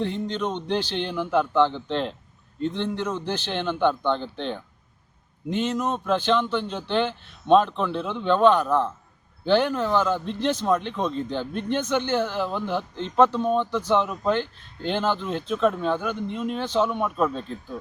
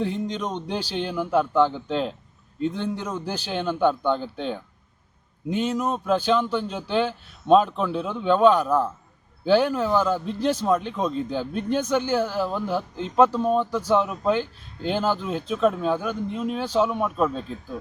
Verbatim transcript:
ಹಿಂದಿರೋ ಉದ್ದೇಶ ಏನಂತ ಅರ್ಥ ಆಗುತ್ತೆ ಇದರಿಂದಿರೋ ಉದ್ದೇಶ ಏನಂತ ಅರ್ಥ ಆಗುತ್ತೆ. ನೀನು ಪ್ರಶಾಂತನ ಜೊತೆ ಮಾಡ್ಕೊಂಡಿರೋದು ವ್ಯವಹಾರ. ಏನು ವ್ಯವಹಾರ? ಬಿಸ್ನೆಸ್ ಮಾಡ್ಲಿಕ್ಕೆ ಹೋಗಿದ್ದೆ. ಬಿಸ್ನೆಸ್ಸಲ್ಲಿ ಒಂದು ಹತ್ತು ಇಪ್ಪತ್ತು ಮೂವತ್ತು ಸಾವಿರ ರೂಪಾಯಿ ಏನಾದರೂ ಹೆಚ್ಚು ಕಡಿಮೆ ಆದರೆ ಅದು ನೀವು ನೀವೇ ಸಾಲ್ವ್ ಮಾಡ್ಕೊಳ್ಬೇಕಿತ್ತು.